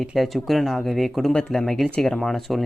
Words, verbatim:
வீட்டில் சுக்கிரனாகவே குடும்பத்தில் மகிழ்ச்சிகரமான சூழ்நிலை